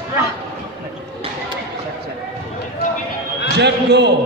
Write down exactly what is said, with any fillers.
Jump go.